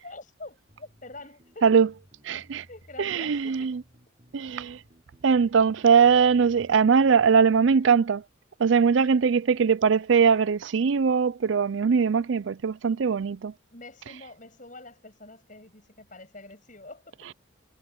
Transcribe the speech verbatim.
Perdón. Salud. Gracias. Entonces, no sé, además el, el alemán me encanta. O sea, hay mucha gente que dice que le parece agresivo, pero a mí es un idioma que me parece bastante bonito. Me sumo, me sumo a las personas que dicen que parece agresivo.